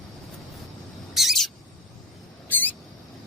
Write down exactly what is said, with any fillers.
(no speech)